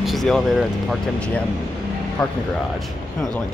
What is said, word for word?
This is the elevator at the Park M G M parking garage. Oh, there's only